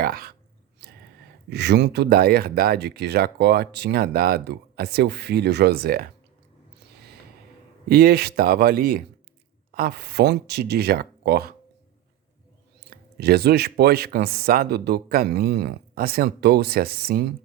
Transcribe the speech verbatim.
junto da herdade que Jacó tinha dado a seu filho José. E estava ali a fonte de Jacó. Jesus, pois, cansado do caminho, assentou-se assim